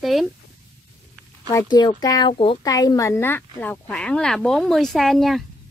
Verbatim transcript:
tím. Và chiều cao của cây mình á là khoảng là bốn mươi xăng-ti-mét nha.